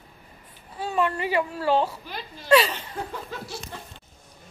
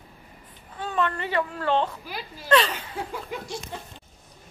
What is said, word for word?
Man, ich hab ein Loch.